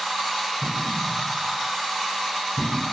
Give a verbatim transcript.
(no speech)